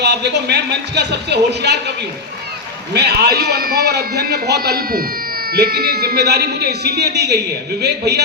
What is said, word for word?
आप देखो, मैं मंच का सबसे होशियार कवि हूँ। मैं आयु, अनुभव और अध्ययन में बहुत अल्प हूँ, लेकिन ये जिम्मेदारी मुझे इसीलिए दी गई है। विवेक भैया